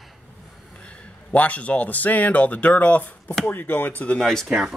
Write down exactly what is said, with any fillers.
Washes all the sand, all the dirt off before you go into the nice camper.